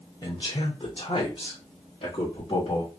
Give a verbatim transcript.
Enchant the types, echoed Popopo.